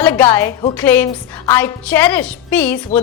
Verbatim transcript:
A guy who claims I cherish peace with